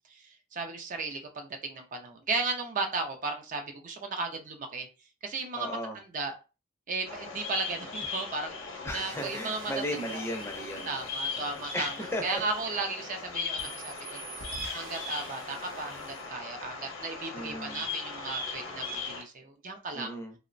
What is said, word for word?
Sabi ko sa sarili ko pagdating ng panahon kaya nga nung bata ako parang sabi ko gusto ko na kaagad lumaki. Kasi yung mga Oo. matatanda, eh, pa hindi pala gano'n 'no, parang na 'pag yung mga Mali, mali matatanda 'yun, mali 'yun. tama, tama, tama. Kaya nga ako lagi ko sinasabihin yung anak ko sabi ko, "Hangga't, ah, bata ka pa, hangga't kaya hangga't naibibigay pa Mm. namin yung mga puwede naming ibigay sa'yo, diyan ka lang." Mm.